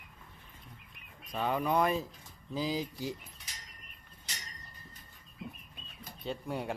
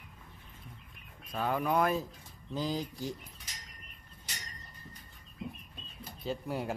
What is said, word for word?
สาวน้อยเมจิเจ็ดมือกัน